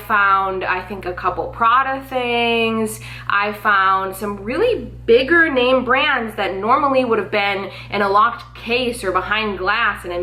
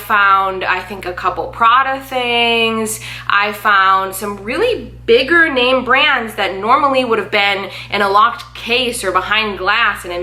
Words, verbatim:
found, I think, a couple Prada things. I found some really bigger name brands that normally would have been in a locked case or behind glass, and it